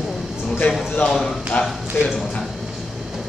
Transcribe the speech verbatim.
怎么可以不知道呢？来，这个怎么看？